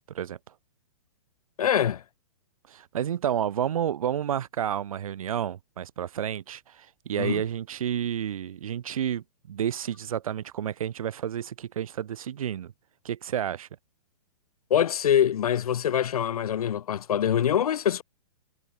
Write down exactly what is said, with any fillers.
por exemplo. É, Mas então, ó, vamos, vamos marcar uma reunião mais pra frente e aí a hum, gente, a gente decide exatamente como é que a gente vai fazer isso aqui que a gente tá decidindo. O que que você acha? pode ser, mas você vai chamar mais alguém para participar da reunião ou vai ser só?